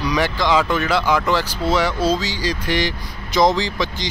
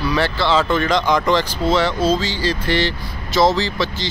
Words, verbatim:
Mac auto जिहड़ा auto expo है वो भी इत्थे चौबी पच्ची